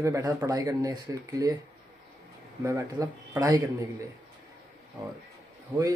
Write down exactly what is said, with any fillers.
मैं बैठा था पढ़ाई करने से के लिए मैं बैठा था पढ़ाई करने के लिए और हुई